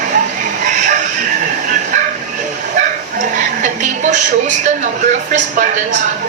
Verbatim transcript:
The table shows the number of respondents